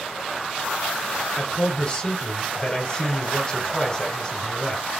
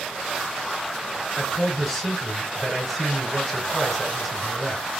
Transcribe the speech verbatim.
I told her simply that I'd seen you once or twice at Missus Millette.